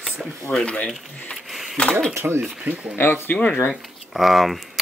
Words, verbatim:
Red man. Dude, you have a ton of these pink ones. Alex, do you want a drink? Um,